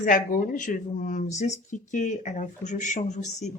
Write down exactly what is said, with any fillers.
hexagone. Je vais vous expliquer. Alors, il faut que je change aussi